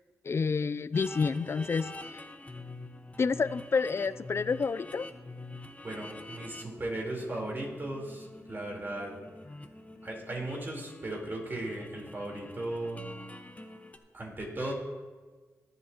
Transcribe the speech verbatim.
eh, D C. Entonces, ¿tienes algún eh, superhéroe favorito? Bueno, mis superhéroes favoritos, la verdad, hay, hay muchos, pero creo que el favorito, ante todo,